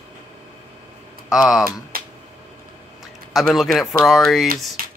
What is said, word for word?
Um, I've been looking at Ferraris,